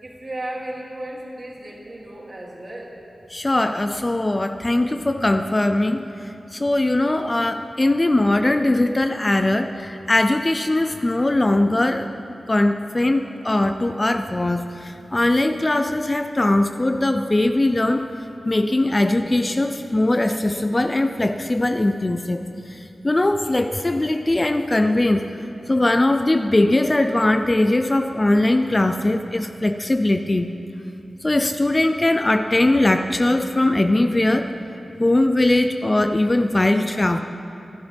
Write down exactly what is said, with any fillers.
If you have any points, please let me know as well. Sure. Uh, so, uh, thank you for confirming. So, you know, uh, in the modern digital era, education is no longer confined uh, to our walls. Online classes have transformed the way we learn, making education more accessible and flexible inclusive. You know, flexibility and convenience. So, one of the biggest advantages of online classes is flexibility. So a student can attend lectures from anywhere, home, village, or even while traveling.